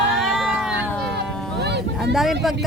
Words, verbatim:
Ang daming pagka